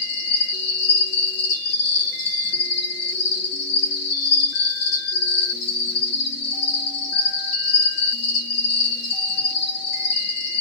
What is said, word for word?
(no speech)